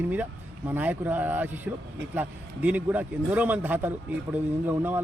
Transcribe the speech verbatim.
మీద మా నాయకుడు ఆశీస్సులు ఇట్లా దీనికి కూడా ఎందరో మంది దాతలు ఇప్పుడు ఇందులో ఉన్న